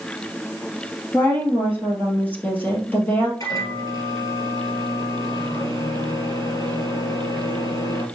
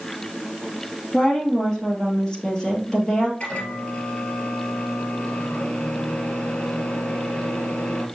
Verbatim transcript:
Riding northward on this visit, the Vale